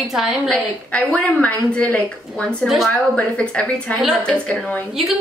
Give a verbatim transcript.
time, like, like I wouldn't mind it like once in a while, but if it's every time, hello, that does get annoying. You can